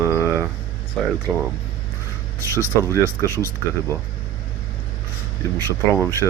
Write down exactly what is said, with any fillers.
Co ja jutro mam? trzysta dwadzieścia sześć chyba. I muszę promem się